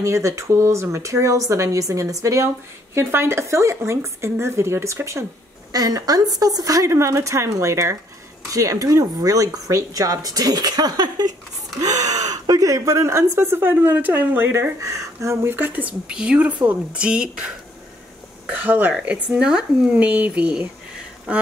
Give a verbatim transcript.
any of the tools or materials that I'm using in this video, you can find affiliate links in the video description. An unspecified amount of time later, gee, I'm doing a really great job today, guys. Okay, but an unspecified amount of time later, um, we've got this beautiful deep color. It's not navy.